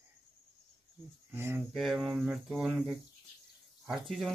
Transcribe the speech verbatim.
के मृत्यु उनके हर चीज़